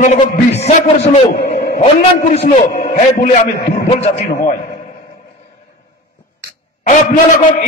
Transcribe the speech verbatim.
আপোনালোকক বিশ্বাস কৰিছিলো, সন্মান কৰিছিলো, সেই বুলি আমি দুৰ্বল জাতি নহয়। আপোনালোকক